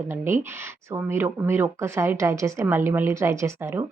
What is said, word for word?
ఉంటుందండి. సో మీరు మీరు ఒక్కసారి ట్రై చేస్తే మళ్ళీ మళ్ళీ ట్రై చేస్తారు.